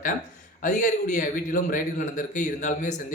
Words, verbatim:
அதிகாரிகளுடைய வீட்டிலும் ரைடுகள் நடந்திருக்கு. இருந்தாலுமே செந்தில்